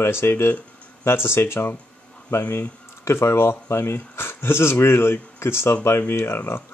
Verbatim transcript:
But I saved it. That's a safe jump by me. Good fireball by me. This is weird, like, good stuff by me. I don't know.